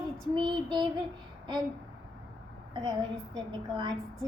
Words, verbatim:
it's me, David, and okay, we just did the collage.